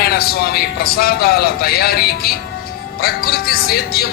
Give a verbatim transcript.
స్వామి ప్రసాదాల తయారీకి ప్రకృతి సేద్యం